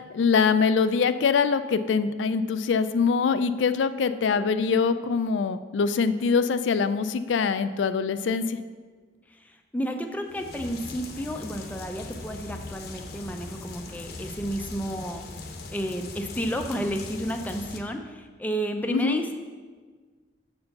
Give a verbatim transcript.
la melodía, ¿qué era lo que te en entusiasmó y qué es lo que te abrió como los sentidos hacia la música en tu adolescencia? Mira, yo creo que al principio, y bueno, todavía te puedo decir actualmente manejo como que ese mismo, eh, estilo para elegir una canción. Eh, en primera Ujú. ins